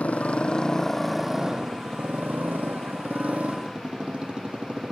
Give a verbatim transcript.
(no speech)